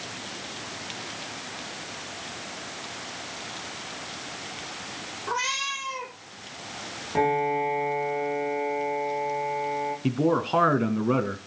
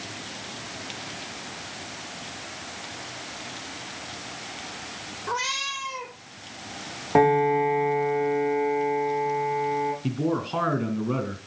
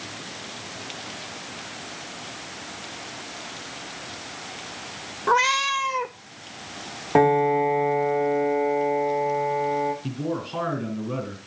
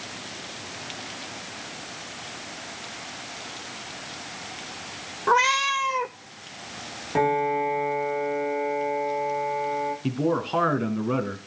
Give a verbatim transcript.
He bore hard on the rudder,